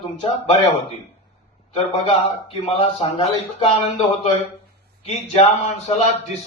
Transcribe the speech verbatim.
तुमच्या बऱ्या होतील. तर बघा की मला सांगायला इतका आनंद होतोय की ज्या माणसाला दिस